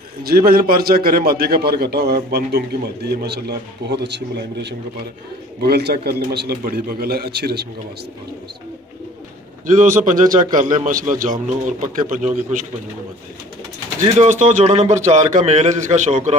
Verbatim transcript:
जी भाईजान पर चेक करें, मादी का पर कटा हुआ है, बंद दुम की मादी है माशाल्लाह, बहुत अच्छी मुलायम रेशम का पर है। बगल चेक कर ले माशाल्लाह, बड़ी बगल है, अच्छी रेशम का वास्ते पर दोस्तों। जी दोस्तों पंजे चेक कर ले माशाल्लाह, जामनो और पक्के पंजों की खुश्क पंजों की मादी है। जी दोस्तों जोड़ा नंबर चार का मेल है जिसका शौक